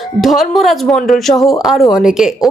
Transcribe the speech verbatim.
ধর্মরাজ মণ্ডল সহ আরো অনেকে।